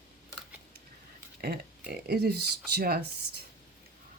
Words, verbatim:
It is just